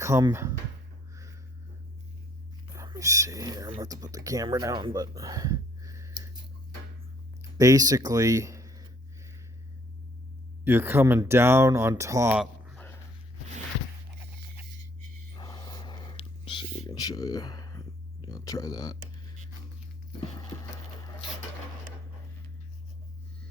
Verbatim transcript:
come, let me see here, I'm about to put the camera down, but basically you're coming down on top. Let's see if we can show you. I'll try that.